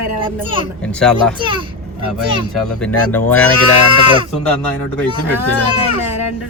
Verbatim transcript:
ഇൻഷാല്ലാ. അപ്പൊ ഇൻഷാല്ലാ. പിന്നെ എന്റെ മോനാണെങ്കിൽ രണ്ട് ഡ്രസ്സും തന്ന അതിനോട്ട് പൈസ മേടിച്ചില്ല.